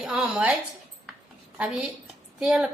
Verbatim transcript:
आम अछि। अभी तेल